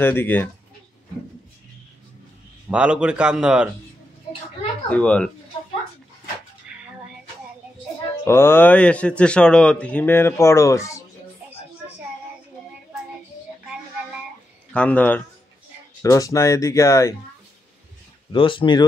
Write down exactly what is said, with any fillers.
এদিকে ভালো করে কান ধর তুই বল ওই এসেছে শরৎ হিমের পরশ কান ধর রোশনা এদিকে আয় রশ্মি